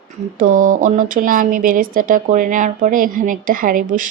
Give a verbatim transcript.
তো অন্য চুলা আমি বেরেস্তাটা করে নেওয়ার পরে এখানে একটা হাঁড়ি বসিয়ে